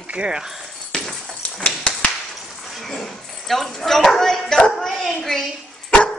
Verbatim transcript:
Girl. Don't don't play don't play angry.